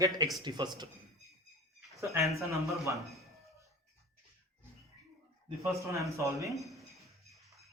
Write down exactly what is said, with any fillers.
get xt first. So answer number one. The first one I am solving.